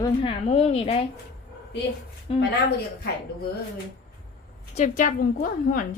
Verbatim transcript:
เบิ่งหาโมงนี่ได้ดิไปหน้ามือเดียวกับไข่ดูเว้ยจับจับบุ้งกลัวห่อน